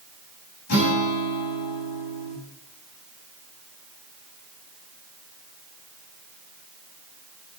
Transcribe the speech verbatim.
(no speech)